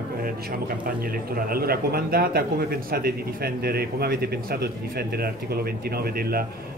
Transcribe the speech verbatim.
eh, diciamo, campagna elettorale. Allora, com'è andata? Come pensate di difendere, come avete pensato di difendere l'articolo ventinove della